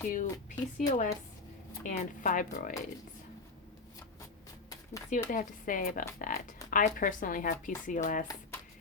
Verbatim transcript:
to P C O S and fibroids. Let's see what they have to say about that. I personally have P C O S,